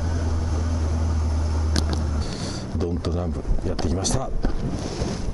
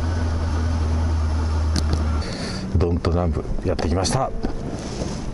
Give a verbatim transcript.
ドント南部やってきました。